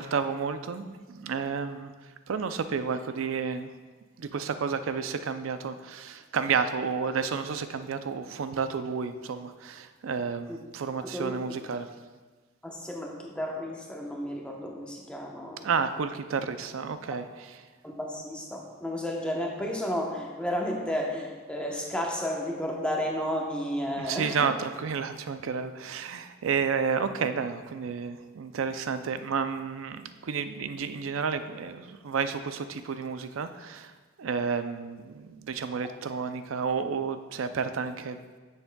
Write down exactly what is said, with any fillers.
ascoltavo molto, ehm, però non sapevo, ecco, di, di questa cosa che avesse cambiato, cambiato, o adesso non so se è cambiato o fondato lui, insomma, ehm, formazione musicale. Assieme al chitarrista, che non mi ricordo come si chiama. Ah, quel chitarrista, ok. Il bassista, una cosa del genere. Poi io sono veramente eh, scarsa a ricordare i nomi. Eh. Sì, no, tranquilla, ci mancherebbe. Eh, ok, dai, quindi interessante. Ma quindi in, in generale vai su questo tipo di musica, eh, diciamo elettronica, o, o sei aperta anche